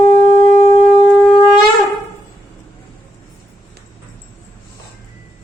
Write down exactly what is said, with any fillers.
(no speech)